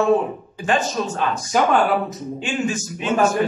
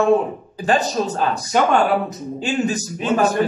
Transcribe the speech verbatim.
That shows us in this in this